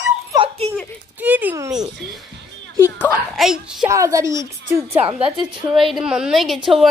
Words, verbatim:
fucking kidding me? He got a Charizard E X two times. I just traded my Mega Charizard.